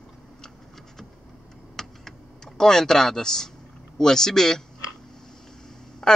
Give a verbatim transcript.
com entradas U S B,